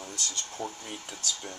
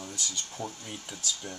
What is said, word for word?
This is pork meat that's been